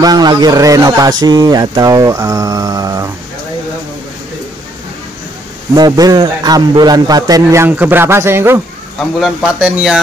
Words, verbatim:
Memang lagi renovasi atau uh, mobil ambulan paten yang keberapa sayangku? Ambulan paten yang